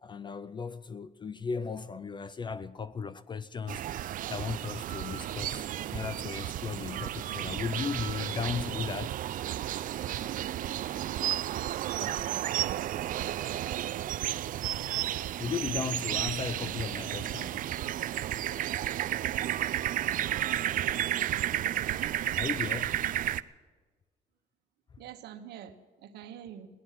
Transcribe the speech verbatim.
and I would love to to hear more from you. I still have a couple of questions that I want us to discuss in order to explore the topic further. Would you be down to do that? Would you be down to answer a couple of my questions? Are you there? Yes, I'm here. I can hear you.